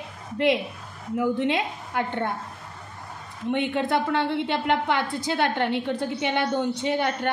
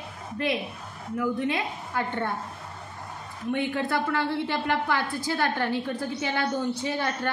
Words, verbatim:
वेळ नऊ दुने अठरा. मग इकडचा पूर्णांक किती आपला पाच छेद अठरा आणि इकडचं किती आला दोन छेद अठरा.